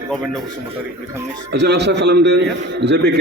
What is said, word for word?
governor Basumatary बिथांनि जों आसा खालामदों जे बे